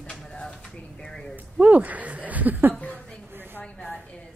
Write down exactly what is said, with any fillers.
them without creating barriers. Woo. So a couple of things we were talking about is